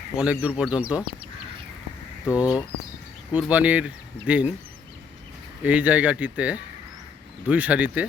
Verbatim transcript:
অনেক দূর পর্যন্ত। তো কুরবানির দিন এই জায়গাটিতে দুই সারিতে